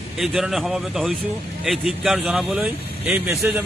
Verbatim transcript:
এই ধৰণে সমবেত হৈছো এই ধিক্কাৰ জনাবলৈ এই মেছেজ